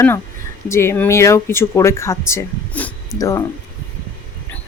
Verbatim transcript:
না যে মেয়েরাও কিছু করে খাচ্ছে। তো